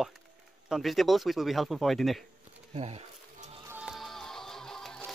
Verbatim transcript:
some vegetables which will be helpful for our dinner. Yeah.